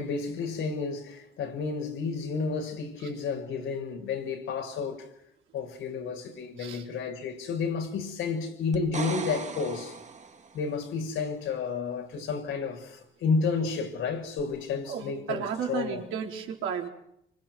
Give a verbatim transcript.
Basically saying is that means these university kids are given when they pass out of university, when they graduate, so they must be sent even during that course, they must be sent uh, to some kind of internship, right? So which helps Oh, make them rather than stronger. internship, I'm